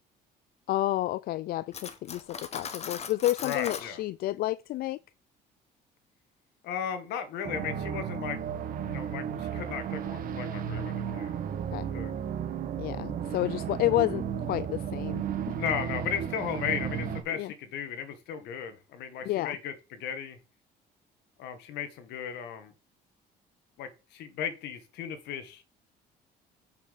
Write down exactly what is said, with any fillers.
Oh, okay, yeah, because th you said they got divorced. Was there something Right, that yeah. she did like to make? Um, not really, I mean, she wasn't like, you know, like, she could not cook like my grandmother Okay. can cook. Yeah, so it just wa it wasn't quite the same. No, no, but it's still homemade, I mean, it's the best Yeah. she could do, and it was still good. I mean, like, she Yeah. made good spaghetti, um, she made some good, um like, she baked these tuna fish